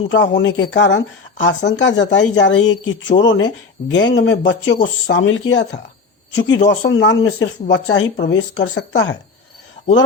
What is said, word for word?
टूटा होने के कारण आशंका जताई जा रही है कि चोरों ने गैंग में बच्चे को शामिल किया था, चूँकि रोशन नान में सिर्फ बच्चा ही प्रवेश कर सकता है। उधर